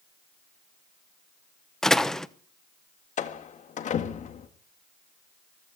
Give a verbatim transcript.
(no speech)